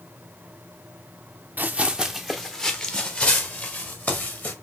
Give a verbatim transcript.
(no speech)